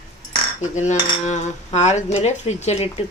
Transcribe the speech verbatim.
ಇದನ್ನು ಆರಿದ್ಮೇಲೆ ಫ್ರಿಜ್ಜಲ್ಲಿ ಇಟ್ಟು